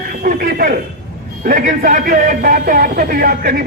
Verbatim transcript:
की पर। लेकिन साथियों एक बात तो आपको भी याद करनी